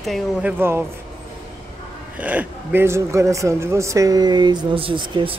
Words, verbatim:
Tem um revólver. Beijo no coração de vocês. Não se esqueçam.